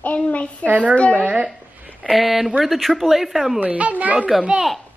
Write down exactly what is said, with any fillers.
And my sister. And Arlette. And we're the triple A family. And Welcome. I'm Vic.